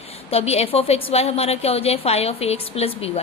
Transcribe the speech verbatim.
तो अभी F of x Y हमारा क्या हो जाए, five of A x plus B Y.